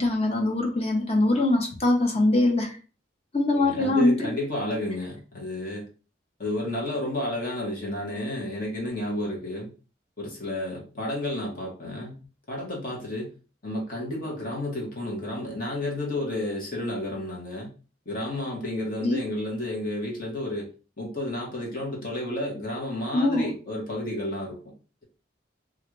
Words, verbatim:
விட்டாங்க. அந்த ஊருக்குள்ளேயே இருந்துட்டு, அந்த ஊர்ல நான் சுத்தாத சந்தே இல்ல. அந்த சரிங்க. அது மாரிலாம் வந்துட்டு கண்டிப்பா அழகுங்க. அது அது ஒரு நல்ல ரொம்ப அழகான விஷயம். நானு எனக்கு இன்னும் ஞாபகம் இருக்கு. ஒரு சில படங்கள் நான் பார்ப்பேன். படத்த பார்த்துட்டு, நம்ம கண்டிப்பா கிராமத்துக்கு போணும். கிராம நாங்க இருந்தது ஒரு சிறு நகரம் நாங்க. கிராமம் அப்படிங்கிறது வந்து சரி. எங்கள்லருந்து எங்க வீட்லருந்து ஒரு முப்பது, நாற்பது கிலோமீட்டர் தொலைவுல கிராமம் மாதிரி ஓ! ஒரு பகுதிகள்லாம் இருக்கும்.